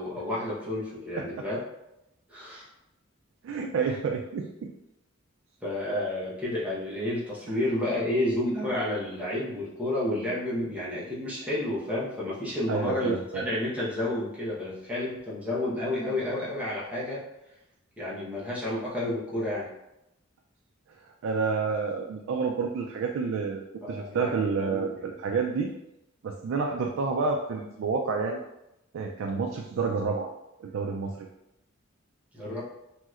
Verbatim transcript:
أو أو واحدة بتنشر يعني فاهم؟ ايوه ايوه. فكده يعني إيه التصوير بقى إيه زوم أوي على اللعيب والكورة واللعب يعني أكيد مش حلو فاهم؟ فما فيش ايوه المهارة اللي فاهم فاهم. تستدعي إن أنت تزوم كده، فتخيل أنت مزوم أوي أوي أوي أوي على حاجة يعني ما لهاش علاقة أوي بالكورة يعني. انا من اغرب برضه الحاجات اللي كنت شفتها في ال- في الحاجات دي، بس دي انا حضرتها بقى في في الواقع يعني. آه، كان ماتش في الدرجه الرابعه في الدوري المصري. جربت.